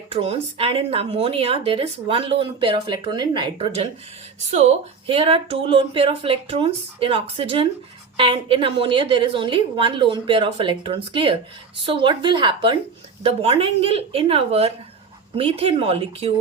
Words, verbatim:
electrons, and in ammonia there is one lone pair of electron in nitrogen. So here are two lone pair of electrons in oxygen, and in ammonia there is only one lone pair of electrons. Clear? So what will happen? The bond angle in our methane molecule